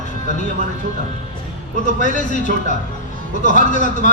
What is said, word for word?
कन्हैया माने छोटा, वो तो पहले से ही छोटा है, वो तो हर जगह तुम्हारे